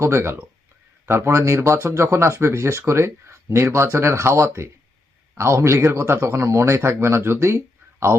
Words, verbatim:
কমে গেল। তারপরে নির্বাচন যখন আসবে, বিশেষ করে নির্বাচনের হাওয়াতে আওয়ামী লীগের কথা তখন মনেই থাকবে না, যদি